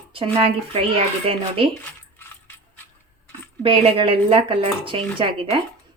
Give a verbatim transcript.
ಚೆನ್ನಾಗಿ ಫ್ರೈ ಆಗಿದೆ ನೋಡಿ. ಬೇಳೆಗಳೆಲ್ಲ ಕಲರ್ ಚೇಂಜ್ ಆಗಿದೆ.